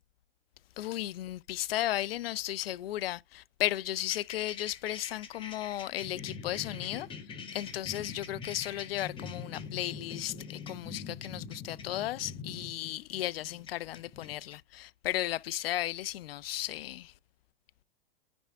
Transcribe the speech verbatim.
Uy, en pista de baile no estoy segura, pero yo sí sé que ellos prestan como el equipo de sonido, entonces yo creo que es solo llevar como una playlist eh, con música que nos guste a todas y, y ellas se encargan de ponerla. Pero de la pista de baile sí no sé.